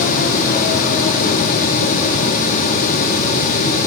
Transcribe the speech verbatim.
(no speech)